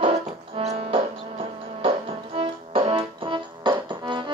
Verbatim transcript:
(no speech)